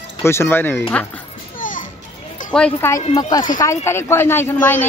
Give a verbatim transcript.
कोई सुनवाई नहीं हुई क्या? कोई शिकायत शिकायत करी, कोई नहीं सुनवाई नहीं।